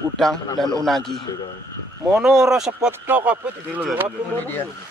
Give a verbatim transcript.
udang dan unagi. Mono ora sepot tok kabeh dijual.